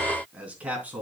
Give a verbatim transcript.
as capsule